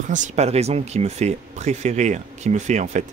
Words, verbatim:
principale raison qui me fait préférer, qui me fait en fait